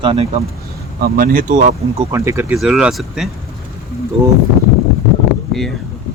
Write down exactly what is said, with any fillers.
आने का मन है तो आप उनको कांटेक्ट करके ज़रूर आ सकते हैं। तो ये